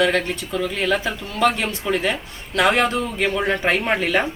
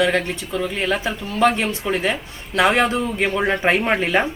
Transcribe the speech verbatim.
ಚಿಕ್ಕವರಿಗಾಗಲಿ ಎಲ್ಲ ಥರ ತುಂಬ ಗೇಮ್ಸ್ಗಳಿದೆ. ನಾವು ಯಾವುದು ಗೇಮ್ಗಳನ್ನ ಟ್ರೈ ಮಾಡಲಿಲ್ಲ.